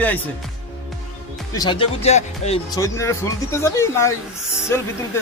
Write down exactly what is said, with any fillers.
আইছে তুই সাজ্জা গুজ্জা এই শহীদ মিনারে ফুল দিতে যাবি না সেলফি তুলতে